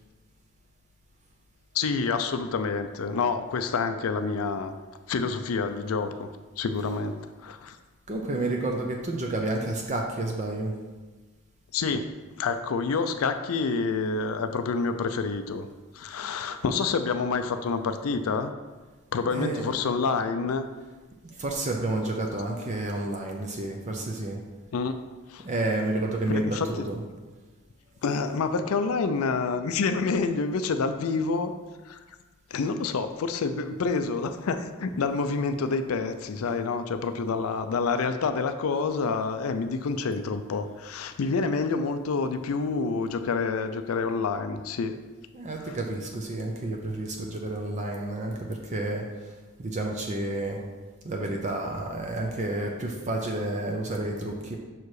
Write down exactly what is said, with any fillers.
Sì, assolutamente. No, questa è anche la mia filosofia di gioco, sicuramente. Comunque mi ricordo che tu giocavi anche a scacchi, a sbaglio. Sì, ecco, io scacchi eh, è proprio il mio preferito. Non so se abbiamo mai fatto una partita, probabilmente Eh, forse online. Forse abbiamo giocato anche online, sì, forse sì. Mm. E mi ricordo che mi E hai infatti, battuto. eh, ma perché online eh, mi viene meglio, invece dal vivo, eh, non lo so, forse preso da- dal movimento dei pezzi, sai, no? Cioè proprio dalla, dalla realtà della cosa, eh, mi deconcentro un po'. Mi viene meglio molto di più giocare, giocare online, sì. Eh, ti capisco, sì, anche io preferisco giocare online, anche perché, diciamoci la verità, è anche più facile usare i trucchi.